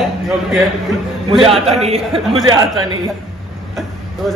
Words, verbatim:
मुझे आता नहीं मुझे आता नहीं